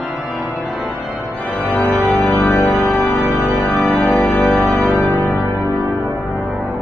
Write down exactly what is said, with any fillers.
(no speech)